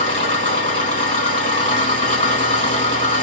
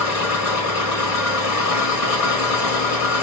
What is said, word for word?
(no speech)